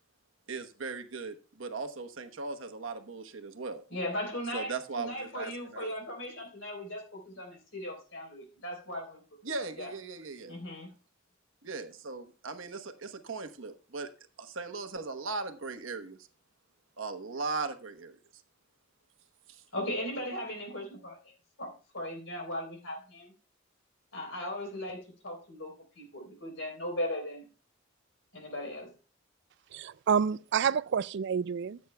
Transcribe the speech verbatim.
is very good, but also Saint Charles has a lot of bullshit as well. Yeah, but tonight, so that's why tonight for you, for your information, tonight we just focus on the city of Saint Louis. That's why we put yeah, yeah, yeah, yeah, yeah, yeah. Mm-hmm. Yeah, so I mean it's a it's a coin flip, but Saint Louis has a lot of great areas, a lot of great areas. Okay, anybody have any question for for, for Adrian while we have him? Uh, I always like to talk to local people because they're no better than anybody else. Um, I have a question, Adrian.